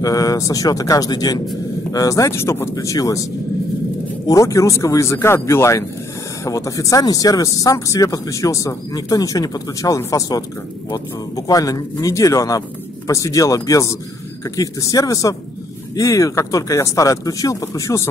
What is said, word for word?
э, со счета каждый день. Э, знаете, что подключилось? Уроки русского языка от Билайн. Вот, официальный сервис сам по себе подключился, никто ничего не подключал, инфа сотка. Вот, буквально неделю она посидела без каких-то сервисов, и как только я старый отключил, подключился